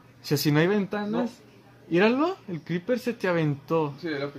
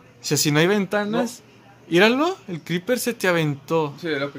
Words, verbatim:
O sea, si no hay ventanas... No. Míralo, el creeper se te aventó. Sí, era